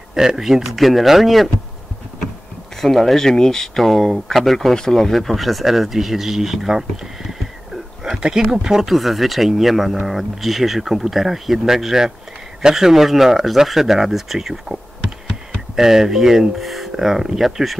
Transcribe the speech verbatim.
E, więc generalnie co należy mieć, to kabel konsolowy poprzez R S dwieście trzydzieści dwa. Takiego portu zazwyczaj nie ma na dzisiejszych komputerach, jednakże zawsze można, zawsze da radę z przejściówką. E, więc e, ja tu już